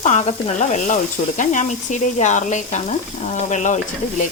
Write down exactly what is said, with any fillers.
പാകത്തിനുള്ള വെള്ളം ഒഴിച്ചു കൊടുക്കാം. ഞാൻ മിക്സിയുടെ ജാറിലേക്കാണ് വെള്ളം ഒഴിച്ചിട്ട് ഇതിലേക്ക്